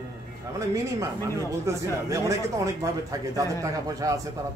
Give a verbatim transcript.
মানে মিনিমাম আমি বলতেছি না যে অনেকে তো অনেক ভাবে থাকে, যাদের টাকা পয়সা আছে তারা